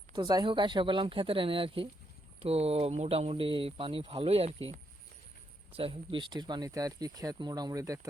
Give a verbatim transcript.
তো যাই হোক আসা পেলাম ক্ষেতের এনে আর কি। তো মোটামুটি পানি ভালোই আর কি, যাই হোক বৃষ্টির পানিতে আর কি ক্ষেত মোটামুটি দেখতে